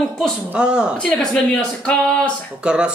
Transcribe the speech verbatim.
قصوى. آه. أنت كتبان لي راسك قاصح.